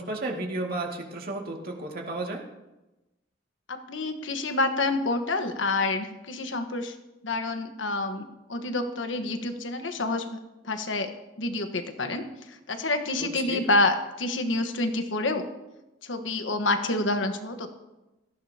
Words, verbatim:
ভাষায় ভিডিও বা চিত্রসহ তথ্য কোথায় পাওয়া যায়? আপনি কৃষি বাতায়ন পোর্টাল আর কৃষি সম্প্রসারণ আম অধিদপ্তরের ইউটিউব চ্যানেলে সহজ ভা ভাষায় ভিডিও পেতে পারেন। তাছাড়া কৃষি বুঝছি। টিভি বা কৃষি নিউজ চব্বিশ এও ছবি ও মাঠের উদাহরণ সহ তথ্য